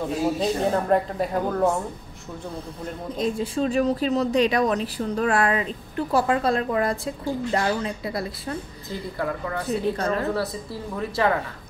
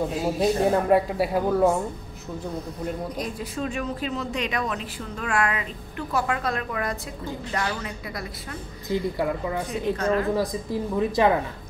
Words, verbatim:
ওদের মধ্যেই দেন আমরা একটা দেখাবো লং সূর্যমুখী ফুলের মতো। এই যে সূর্যমুখীর মধ্যে এটাও অনেক সুন্দর আর একটু কপার কালার করা আছে, খুব দারুণ একটা কালেকশন। থ্রি ডি কালার করা আছে, এটা ওজন আছে তিন ভরি চার আনা।